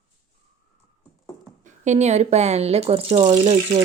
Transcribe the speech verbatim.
ഇനി ഒരു പാനിൽ കുറച്ച് ഓയിൽ ഒഴിച്ച്